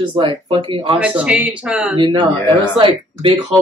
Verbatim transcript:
is like fucking awesome. A change, huh? You know, yeah. It was like big hope.